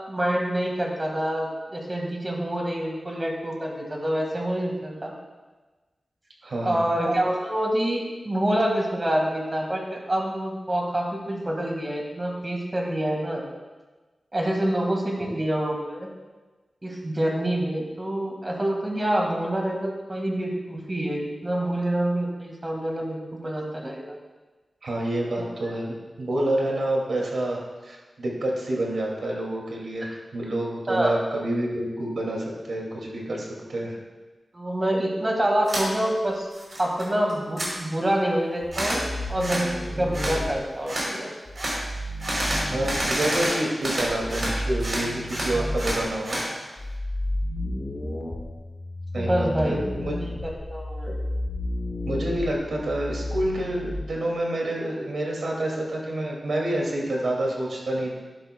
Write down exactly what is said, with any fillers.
Mind नहीं करता था, जैसे चीजें हो रही बिल्कुल लेट गो कर देता था, वैसे हो नहीं देता था। हाँ, हाँ। और क्या बोलते हैं, बहुत ही भोला किस्म का आदमी था, बट अब वो बहुत काफी कुछ बदल गया है, इतना फेस कर लिया है ना, ऐसे ऐसे लोगों से मिल लिया हूँ मैं इस जर्नी में, तो ऐसा लगता है कि हाँ, भोला रहना तुम्हारी बेवकूफी है, जितना भोले रहोगे उतना ही सामने वाला बेवकूफ बनाता रहेगा। हाँ, ये बात तो तो है। बोला रहना अब ऐसा दिक्कत सी बन जाता है लोगों के लिए। लोग हाँ, तुम्हें कभी भी बेवकूफ बना सकते हैं, कुछ भी कर सकते हैं। तो मैं इतना चालाक हो गया हूँ कि बस अपना बु, बुरा नहीं होने देता हूँ, और ना ही किसी का बुरा करता हूँ, तो बस। हाँ, जरूरत ही इतनी चालाक होनी चाहिए होती है कि किसी और का बुरा ना हो। सही बस बात है। भाई मुझ यही करता हूँ मैं। मुझे भी लगता था स्कूल के दिनों में, मेरे मेरे साथ ऐसा था कि मैं मैं भी ऐसे ही था, ज्यादा सोचता नहीं